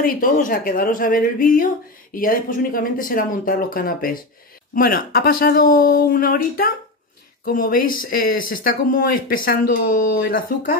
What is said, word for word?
y todo, o sea, quedaros a ver el vídeo y ya después únicamente será montar los canapés. Bueno, ha pasado una horita, como veis eh, se está como espesando el azúcar.